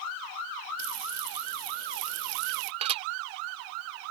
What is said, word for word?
(no speech)